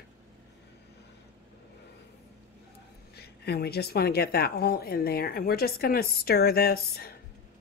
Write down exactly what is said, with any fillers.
And we just want to get that all in there. And we're just going to stir this